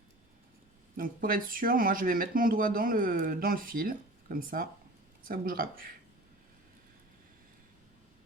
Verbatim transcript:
Donc pour être sûr, moi je vais mettre mon doigt dans le, dans le fil, comme ça, ça ne bougera plus.